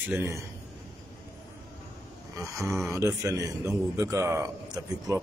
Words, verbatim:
filɛ nin ye, ɔhɔn o de filɛ nin ye, donc u bɛ ka tapi propre